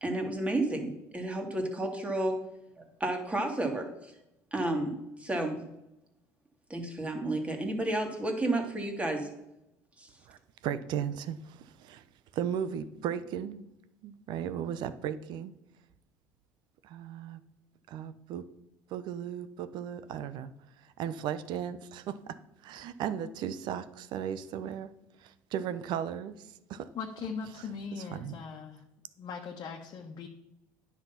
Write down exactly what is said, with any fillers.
and it was amazing. It helped with cultural uh, crossover. Um, so thanks for that, Malika. Anybody else? What came up for you guys? Breakdancing. The movie Breaking, right? What was that? Breaking? Uh, uh, bo Boogaloo, Boogaloo, I don't know. And Flashdance. And the two socks that I used to wear, different colors. What came up to me is uh, Michael Jackson beat